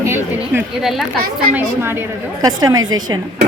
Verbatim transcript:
ಹೇಳ್ತೀನಿ, ಇದೆಲ್ಲ ಕಸ್ಟಮೈಸ್ ಮಾಡಿರೋದು. ಕಸ್ಟಮೈಸೇಷನ್